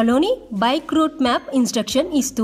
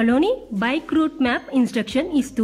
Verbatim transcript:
లోని bike route map instruction ఇస్తూ